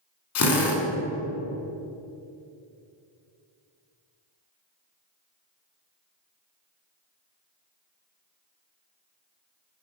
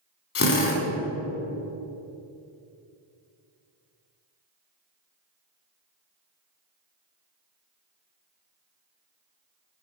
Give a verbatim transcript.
(no speech)